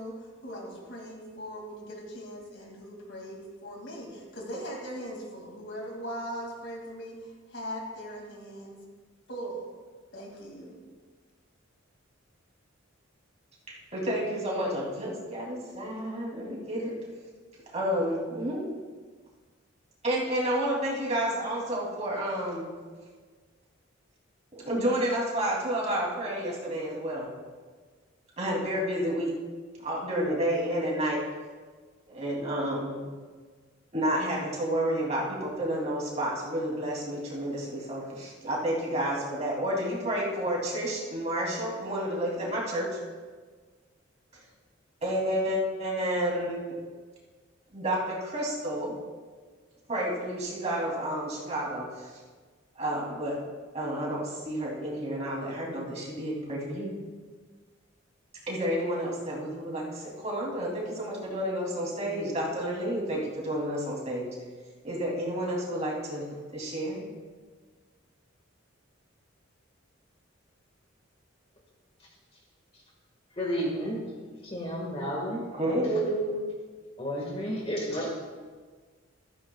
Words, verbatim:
who I was praying for when you get a chance and who prayed for me. Because they had their hands full. Whoever was praying for me had their hands full. Thank you. Well, thank you so much. I just got a sign. Let me get it. Um, mm-hmm. and, and I want to thank you guys also for um, joining us for our twelve hour prayer yesterday as well. I had a very busy week during the day and at night, and um, not having to worry about people filling those spots really blessed me tremendously. So I thank you guys for that. Or did you pray for Trish Marshall, one of the ladies at my church? And, and Doctor Crystal prayed for you. She's out of um, Chicago, um, but um, I don't see her in here, and I'll let her know that she did pray for you. Is there anyone else that would, would like to say? Columba, thank you so much for joining us on stage. Doctor Lurleen, thank you for joining us on stage. Is there anyone else who would like to, to share? Good evening, Kim, Melvin, mm-hmm. Audrey, everyone.